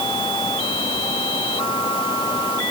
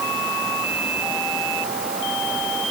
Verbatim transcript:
(no speech)